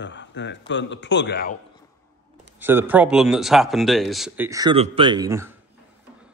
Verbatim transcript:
Oh, no, it's burnt the plug out. So the problem that's happened is it should have been